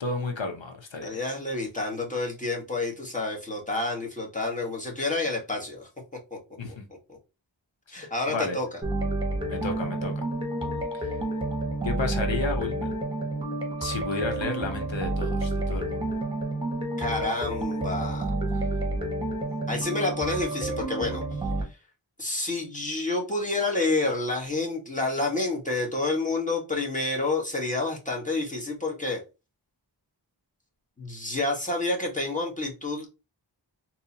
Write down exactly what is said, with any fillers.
Todo muy calmado, estaría bien. Estarías levitando todo el tiempo ahí, tú sabes, flotando y flotando, como si estuviera en el espacio. Ahora te Vale, toca. me toca, me toca. ¿Qué pasaría, Wilmer, si pudieras leer la mente de todos, de todo el mundo? Caramba. Ahí sí me la pones difícil porque, bueno, si yo pudiera leer la gente, la, la mente de todo el mundo, primero sería bastante difícil porque ya sabía que tengo amplitud